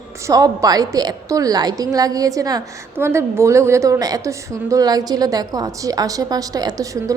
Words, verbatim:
সব বাড়িতে এত লাইটিং লাগিয়েছে না, তোমাদের বলে বোঝাতে পারবো না, এত সুন্দর লাগছিল। দেখো আশেপাশটা এত সুন্দর